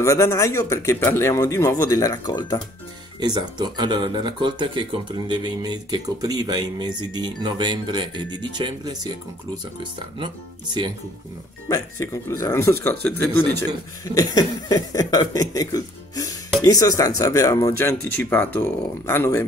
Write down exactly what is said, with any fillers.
Salvadanaio, perché parliamo di nuovo della raccolta. Esatto, allora la raccolta che, comprendeva i mesi, che copriva i mesi di novembre e di dicembre si è conclusa quest'anno. Si è, no. Beh, si è conclusa l'anno scorso, il trentuno esatto. dicembre. Va bene così. In sostanza avevamo già anticipato a novembre